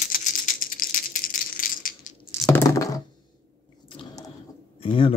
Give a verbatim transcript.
And